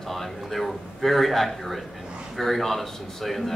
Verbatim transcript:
time, and they were very accurate and very honest in saying that.